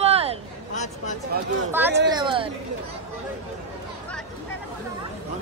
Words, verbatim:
पाँच पाँच पाँच फ्लेवर।